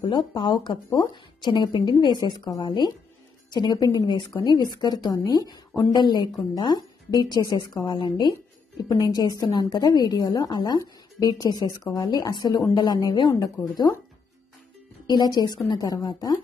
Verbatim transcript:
కప్పులో పావు కప్పు శనగపిండిని వేసేసుకోవాలి. శనగపిండిని వేసుకొని విస్కర్తోని ఉండలు లేకుండా బీట్ చేసేసుకోవాలండి. ఇప్పుడు నేను చేస్తున్నాను కదా వీడియోలో, అలా బీట్ చేసేసుకోవాలి. అసలు ఉండలు అనేవి ఉండకూడదు. ఇలా చేసుకున్న తర్వాత